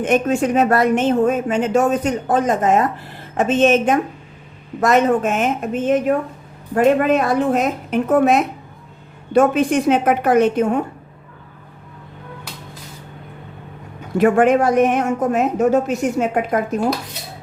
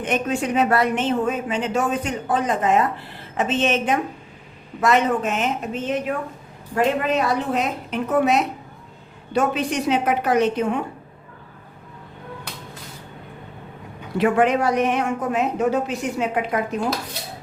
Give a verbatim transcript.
एक विसिल में बॉयल नहीं हुए, मैंने दो विसिल और लगाया। अभी ये एकदम बॉयल हो गए हैं। अभी ये जो बड़े बड़े आलू हैं इनको मैं दो पीसीस में कट कर लेती हूँ। जो बड़े वाले हैं उनको मैं दो दो पीसीस में कट करती हूँ।